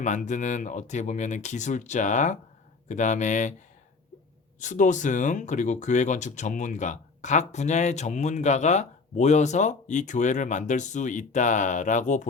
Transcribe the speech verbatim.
만드는 어떻게 보면은 기술자, 그 다음에 수도승, 그리고 교회 건축 전문가, 각 분야의 전문가가 모여서 이 교회를 만들 수 있다라고